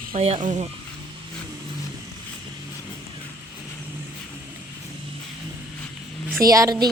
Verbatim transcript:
Kaya oo. C R D